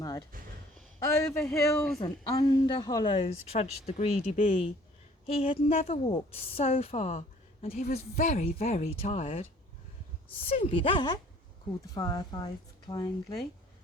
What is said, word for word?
mud. Over hills and under hollows trudged the greedy bee. He had never walked so far, and he was very, very tired. "Soon be there," called the fireflies kindly.